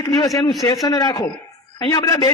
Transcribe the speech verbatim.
દિવસ એનું સેશન રાખો. અહીંયા બધા